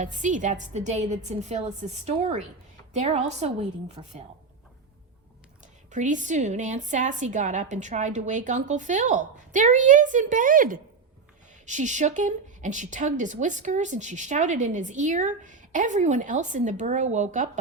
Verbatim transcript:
Let's see, that's the day that's in Phyllis's story. They're also waiting for Phil. Pretty soon, Aunt Sassy got up and tried to wake Uncle Phil. There he is in bed. She shook him, and she tugged his whiskers, and she shouted in his ear. Everyone else in the burrow woke up